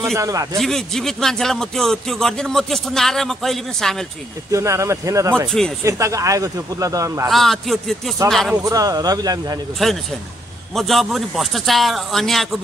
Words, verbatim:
जीवित जीवित मान्छेलाई म त्यो त्यो गर्दिनँ। म त्यस्तो नारामा कहिले पनि सामेल छुइनँ। त्यो नारामा थिएन म छुइनँ। एकताको आएको थियो पुतला दहन भएको त्यो त्यो त्यस्तो नारामा रवि लामिछानेको छैन छैन। म जब पनि भ्रष्टाचार अन्यायको